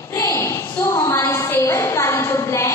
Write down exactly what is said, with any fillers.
Train. सो हमारे seventh वाली जो ब्लैंक